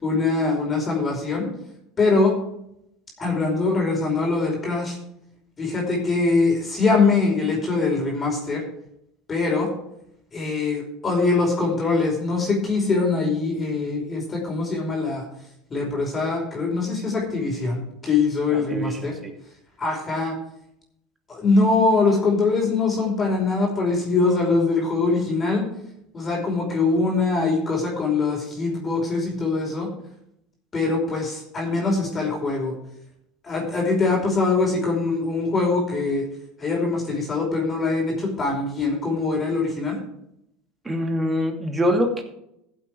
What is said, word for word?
una, una salvación. Pero, hablando, regresando a lo del Crash, fíjate que sí amé el hecho del remaster, pero eh, odié los controles. No sé qué hicieron ahí, eh, esta, ¿cómo se llama la, la empresa? Creo, no sé si es Activision que hizo el remaster. Sí. Ajá. No, los controles no son para nada parecidos a los del juego original. O sea, como que hubo una ahí cosa con los hitboxes y todo eso. Pero pues al menos está el juego. ¿A, a ti te ha pasado algo así con un juego que haya remasterizado pero no lo hayan hecho tan bien como era el original? Mm, yo lo que